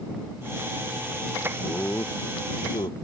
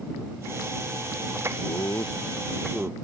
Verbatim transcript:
Ooh, ooh.